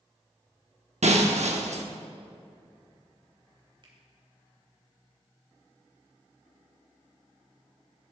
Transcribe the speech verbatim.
(no speech)